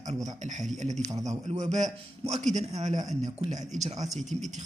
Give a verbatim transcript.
الوضع الحالي الذي فرضه الوباء، مؤكدا على أن كل الإجراءات سيتم اتخاذها